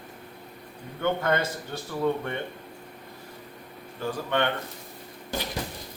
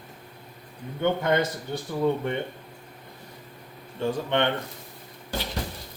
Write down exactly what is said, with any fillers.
You can go past it just a little bit. Doesn't matter.